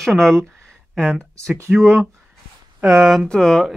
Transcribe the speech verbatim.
and secure, and uh,